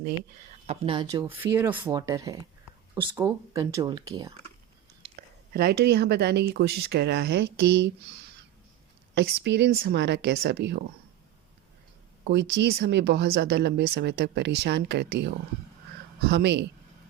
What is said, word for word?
ने अपना जो फियर ऑफ वाटर है उसको कंट्रोल किया। राइटर यहाँ बताने की कोशिश कर रहा है कि एक्सपीरियंस हमारा कैसा भी हो, कोई चीज़ हमें बहुत ज़्यादा लंबे समय तक परेशान करती हो, हमें